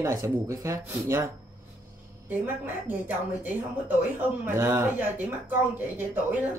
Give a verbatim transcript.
này sẽ bù cái khác chị nha. Chị mắc mát gì chồng thì chị không có tuổi hung mà dạ. Bây giờ chị mắc con chị chị tuổi lắm.